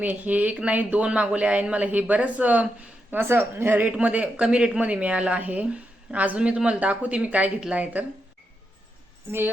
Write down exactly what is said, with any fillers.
मी हे एक नाही दोन मागवले आहे आणि मला हे बरंच असं रेटमध्ये कमी रेटमध्ये मिळालं आहे. अजून मी तुम्हाला दाखवते मी काय घेतलं आहे. तर मी